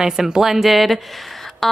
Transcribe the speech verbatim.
nice and blended.